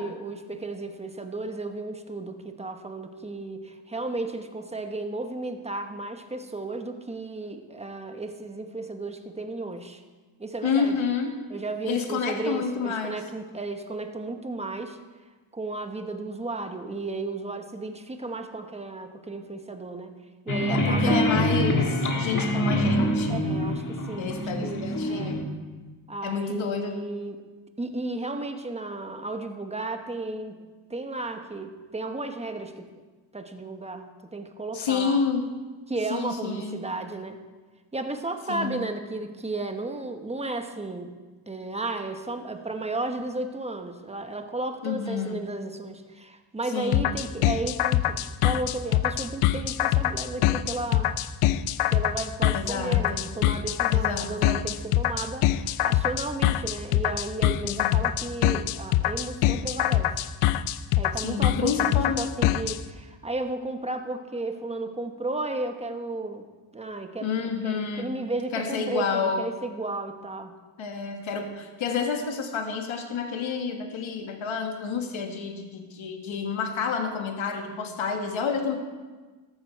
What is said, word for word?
os pequenos influenciadores, eu vi um estudo que estava falando que realmente eles conseguem movimentar mais pessoas do que uh, esses influenciadores que têm milhões. Isso é verdade. Uhum. Eu já vi eles conectam muito eles mais. Conectam, eles conectam muito mais com a vida do usuário. E aí o usuário se identifica mais com aquele, com aquele influenciador, né? E aí, é porque ele é mais gente como a gente. É, eu acho que sim. Eles pegam esse gatinho. É muito doido. E, e realmente, na, ao divulgar, tem, tem lá que tem algumas regras que, pra te divulgar. Tu tem que colocar. Sim. Que é sim, uma publicidade, sim. né? E a pessoa sabe, sim. né? Que, que é, não, não é assim. É, ah, é só é para maiores de dezoito anos. Ela, ela coloca todas uhum. essas sinalizações. Mas sim. aí tem aí, falou também, a pessoa tem que ter responsabilidade daquilo que ela, que ela vai fazer, né? Tomar a decisão, ela tem que ser tomada racionalmente, né? E aí, às vezes, acaba que a emoção prevalece. Aí tá muito aflito, assim, de aí eu vou comprar porque fulano comprou e eu quero. Ah, eu quero, uhum. quero que ele me veja quero que eu ser comprei, igual. Eu quero ser igual e tal. É, quero, porque às vezes as pessoas fazem isso, eu acho que naquele, naquele, naquela ânsia de, de, de, de marcar lá no comentário, de postar e dizer, olha, eu tô